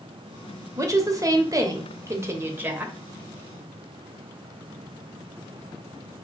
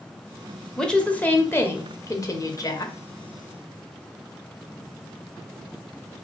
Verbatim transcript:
Which is the same thing, continued Jack.